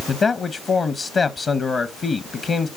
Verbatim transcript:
But that which formed steps under our feet became